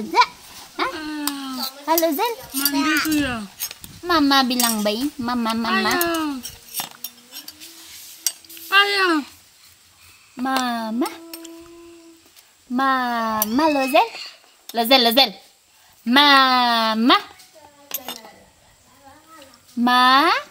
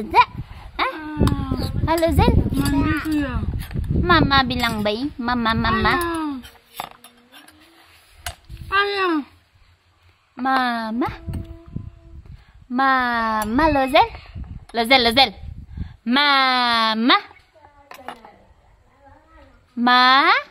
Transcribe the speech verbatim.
Halo Zen? Mandi tuh ya. Mama bilang bayi, mama mama. Ayah. Mama. Mama Lozel. Lozel Lozel. Mama. Ma